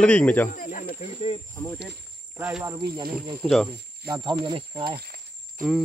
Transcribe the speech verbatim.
nóวิ่งไหมจ๊ะchờ đàn thông như này